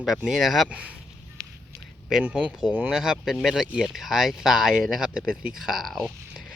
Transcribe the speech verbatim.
แบบนี้นะครับเป็นผงๆนะครับเป็นเม็ดละเอียดคล้ายทรายนะครับแต่เป็นสีขาว